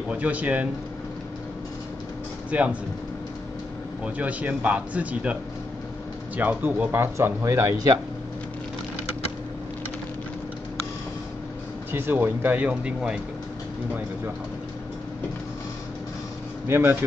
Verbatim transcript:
我就先这样子，我就先把自己的角度，我把它转回来一下。其实我应该用另外一个，另外一个就好了。你有没有觉得？